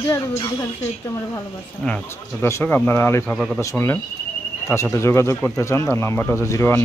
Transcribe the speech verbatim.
আচ্ছা দর্শক আপনারা আলিফ আপার কথা শুনলেন, তার সাথে যোগাযোগ করতে চান তার নাম্বারটা হচ্ছে জিরো ওয়ান